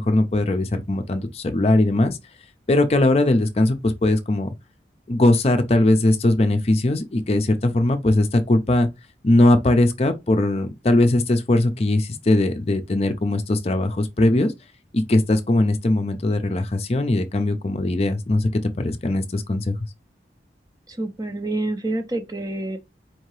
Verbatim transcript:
mejor no puedes revisar como tanto tu celular y demás, pero que a la hora del descanso, pues, puedes como gozar tal vez de estos beneficios y que de cierta forma, pues, esta culpa no aparezca por tal vez este esfuerzo que ya hiciste de de tener como estos trabajos previos y que estás como en este momento de relajación y de cambio como de ideas. No sé qué te parezcan estos consejos. Súper bien, fíjate que